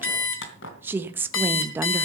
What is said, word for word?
she exclaimed under